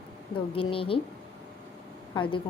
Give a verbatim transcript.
दोघींनीही हळदी